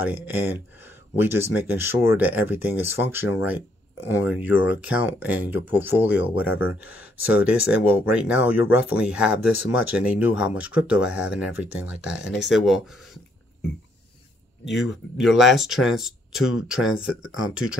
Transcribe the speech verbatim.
and we just making sure that everything is functioning right on your account and your portfolio or whatever. So they said, well, right now you roughly have this much, and they knew how much crypto I have and everything like that. And they said, well, you your last trans two trans um two